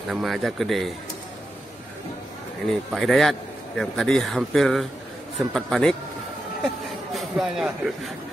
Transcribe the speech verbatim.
nama aja Gede. Ini Pak Hidayat yang tadi hampir sempat panik.